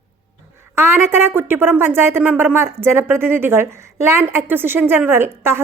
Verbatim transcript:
ആനക്കര കുറ്റിപ്പുറം പഞ്ചായത്ത് മെമ്പർമാർ, ജനപ്രതിനിധികൾ, land acquisition general Taha